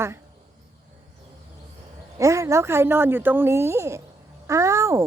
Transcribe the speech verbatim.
เอ๊ะแล้วใครนอนอยู่ตรงนี้อ้าว